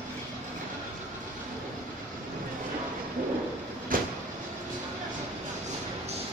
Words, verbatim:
(no speech)